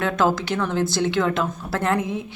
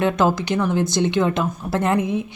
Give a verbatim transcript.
ടോപ്പിക്കിൽ നിന്ന് വ്യതിചലിക്കും കേട്ടോ. അപ്പം ഞാൻ ഈ